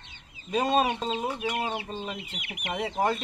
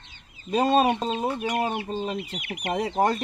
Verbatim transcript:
భీమవరం పిల్లలు భీమవరం పిల్లలు అని చెప్పి అదే క్వాలిటీ